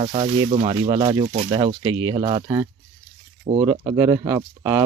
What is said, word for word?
सा ये बीमारी वाला जो पौधा है उसके ये हालात हैं। और अगर आप आप